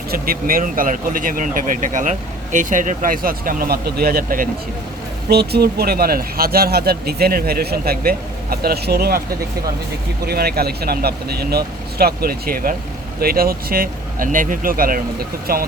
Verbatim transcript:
আচ্ছা deep maroon colour, কলিজা maroon টাইপের একটা কালার। এই শাড়িটার প্রাইসও আজকে আমরা মাত্র দুই হাজার টাকা দিচ্ছি। প্রচুর পরিমাণের হাজার হাজার ডিজাইনের ভ্যারিয়েশন থাকবে, আপনারা শোরুম আসলে দেখতে পারবেন যে কী পরিমাণে কালেকশন আমরা আপনাদের জন্য স্টক করেছি এবার। তো এটা হচ্ছে নেভি ব্লু কালারের মধ্যে খুব চমৎকার